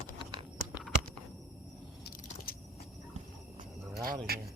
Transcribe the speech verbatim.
They're out of here.